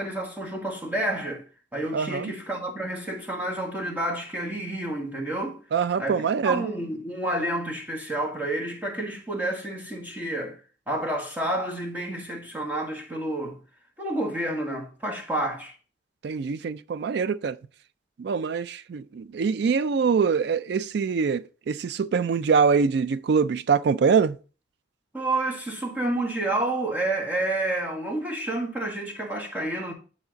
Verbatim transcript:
localização junto à Suderja, aí eu tinha que Aham. ficar lá para recepcionar as autoridades que ali iam, entendeu? Aham, Aí pô, tem que dar maneiro. um, um alento especial para eles, para que eles pudessem se sentir abraçados e bem recepcionados pelo, pelo governo, né? Faz parte. Entendi, entendi. Pô, maneiro, cara. Bom, mas. E, e o, é, esse, esse Super Mundial aí de, de clubes, tá acompanhando? Pô, esse Super Mundial é, é um vexame pra gente que é vascaíno.